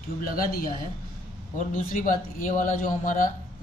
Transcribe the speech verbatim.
Tube लगा दिया है। और दूसरी बात, ये वाला जो हमारा